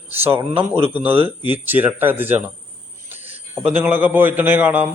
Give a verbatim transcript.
സ്വർണം ഉരുക്കുന്നത് ഈ ചിരട്ട കത്തിച്ചാണ്. അപ്പം നിങ്ങളൊക്കെ പോയിട്ടുണ്ടെങ്കിൽ കാണാം,